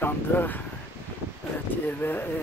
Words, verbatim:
Şu anda evet ve